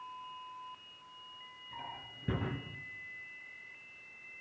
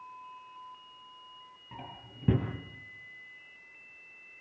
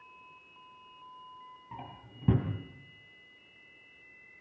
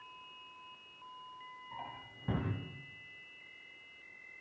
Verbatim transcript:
(no speech)